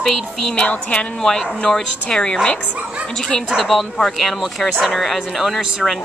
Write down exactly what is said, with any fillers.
spayed female tan and white Norwich Terrier mix, and she came to the Baldwin Park Animal Care Center as an owner surrender.